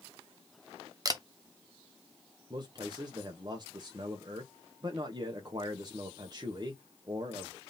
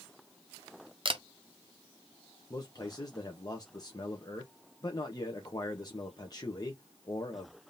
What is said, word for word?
Most places that have lost the smell of earth, but not yet acquired the smell of patchouli, or of